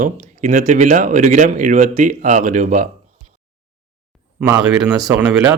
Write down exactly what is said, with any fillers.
ഇന്നത്തെ വില ഒരു ഗ്രാം എഴുപത്തി ആറ് രൂപ. മാറി വരുന്ന സ്വർണ്ണവില